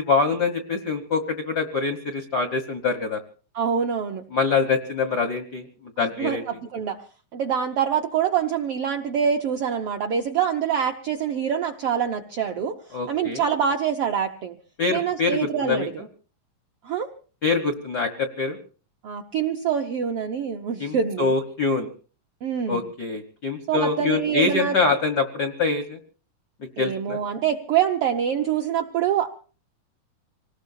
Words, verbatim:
బాగుందని చెప్పేసి ఇంకొకటి కూడా కొరియన్ సీరీస్ స్టార్ట్ చేసి ఉంటారు కదా! అవునవును. మళ్ళీ అది నచ్చిందా? మరి అదేంటి? దాని పేరేంటి? తప్పకుండా. అంటే దాని తర్వాత కూడా కొంచెం ఇలాంటిదే చూసానన్నమాట. బేసిక్‌గా అందులో యాక్ట్ చేసిన హీరో నాకు చాలా నచ్చాడు. I mean okay. చాలా బా చేసాడు యాక్టింగ్. పేరు, నేను నా పేరు గుర్తుందా స్నేహితురాలిని మీకు? అడిగా. హా? పేరు గుర్తుందా యాక్టర్ పేరు? ఆ! 'కిమ్ సో హ్యూన్' అని 'కిమ్ సో ఉంటుంది. హ్యూన్.' హ్మ్. Okay. 'Kim so so Hyun' అతనివి age ఏమైనా ఎంత? అతనిది అప్పుడెంత ఏజ్ మీకు ఏమో తెలుస్తుందా? అంటే ఎక్కువే ఉంటాయి. నేను చూసినప్పుడు